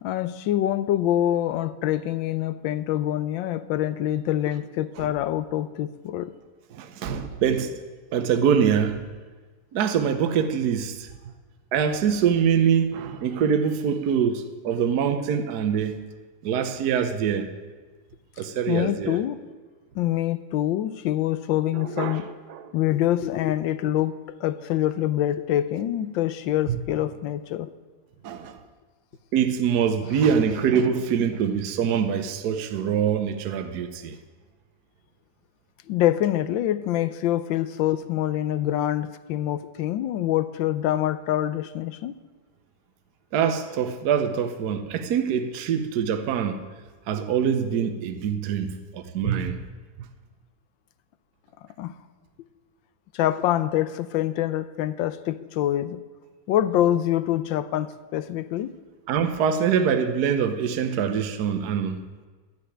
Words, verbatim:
Uh, she want to go uh, trekking in uh, Patagonia. Apparently, the landscapes are out of this world. But Patagonia, that's on my bucket list. I have seen so many incredible photos of the mountain and the glaciers there, glaciers Me there. too. Me too. She was showing some videos and it looked absolutely breathtaking. The sheer scale of nature. It must be an incredible feeling to be summoned by such raw natural beauty. Definitely, it makes you feel so small in a grand scheme of things. What's your drama travel destination? That's tough. That's a tough one. I think a trip to Japan has always been a big dream of mine. Japan, that's a fanta- fantastic choice. What draws you to Japan specifically? I'm fascinated by the blend of Asian tradition and